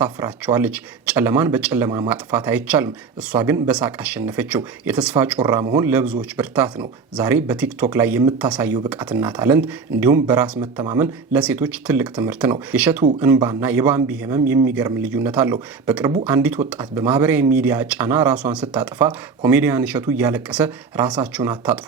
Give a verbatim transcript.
ታፍራቸዋለች። ጨለማን በጨለማ ማጥፋት አይቻልም። እሷ ግን በሳቅ አሸነፈችው። የተስፋ ጮራ መሆን ለብዙዎች ብርታት ነው። ዛሬ በቲክቶክ ላይ የምታሳየው ብቃትና ታለንት እንዲሁም በራስ መተማመን ለሴቶች ትልቅ ትምህርት ነው። የሸቱ እንባና የባምቢ ህመም የሚገርም ልዩነት አለው። በቅርቡ አንዲት ወጣት በማህበራዊ ሚዲያ ጫና ራሷን ስታጠፋ ኮሜዲያን እሸቱ እያለቀሰ ራሳቸውን አታጥፉ